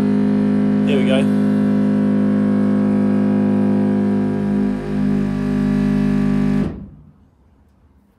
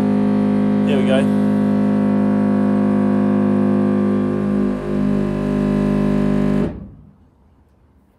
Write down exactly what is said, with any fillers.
Here we go.